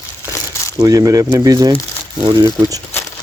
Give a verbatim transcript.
तो ये मेरे अपने बीज हैं और ये कुछ